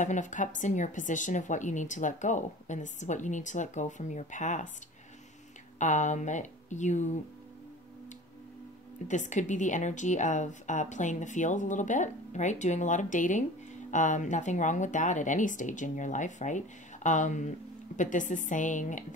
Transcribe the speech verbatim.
Seven of Cups in your position of what you need to let go. And this is what you need to let go from your past. Um, you, this could be the energy of uh, playing the field a little bit, right? Doing a lot of dating. Um, nothing wrong with that at any stage in your life, right? Um, but this is saying